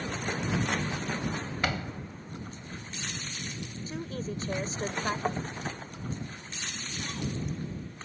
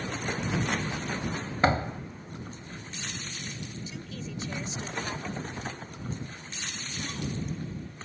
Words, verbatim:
Two easy chairs stood silent.